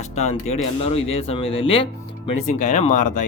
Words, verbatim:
ಕಷ್ಟ ಅಂತೇಳಿ ಎಲ್ಲರೂ ಇದೇ ಸಮಯದಲ್ಲಿ ಮೆಣಸಿನಕಾಯಿನ ಮಾರ್ತಾ